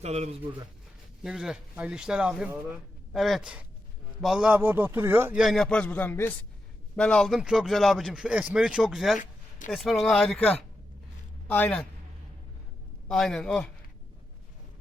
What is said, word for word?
Dalarımız burada. Ne güzel. Hayırlı işler abim. Evet. Vallahi abi orada oturuyor. Yayın yaparız buradan biz. Ben aldım. Çok güzel abicim. Şu esmeri çok güzel. Esmer ona harika. Aynen. Aynen o.